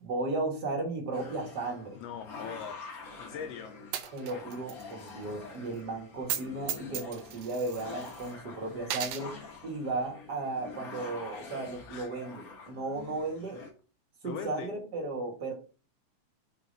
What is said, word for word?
Voy a usar mi propia sangre. No jodas, ¿en serio? Te lo juro por Dios. Y el man cocina y te morcilla veganas con su propia sangre y va a cuando, o sea, lo, lo vende. No, no vende su ¿Lo vende? sangre, pero, pero